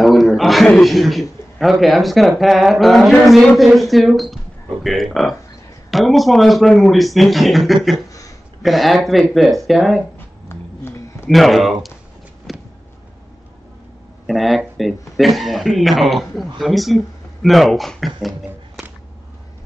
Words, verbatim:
I wouldn't recommend. Okay, I'm just gonna pat. Uh, I'm gonna make this too. Okay. Uh, I almost want to ask Brendan what he's thinking. Gonna activate this, can I? No. no. Can I activate this one? No. Let me see. No. Okay.